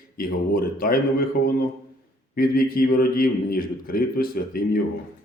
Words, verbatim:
і говорить тайну виховану від віків і родів, ніж відкриту святим Його.